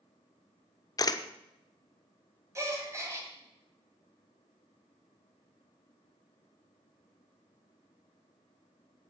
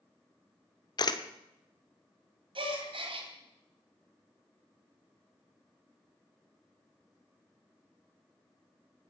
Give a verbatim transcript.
(no speech)